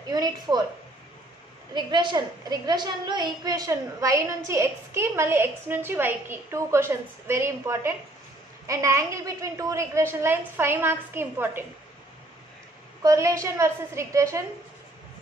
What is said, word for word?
Unit four regression. రిగ్రెషన్లో equation why నుంచి ఎక్స్కి మళ్ళీ X నుంచి వైకి two questions very important. And angle between two regression lines five మార్క్స్కి important. Correlation versus regression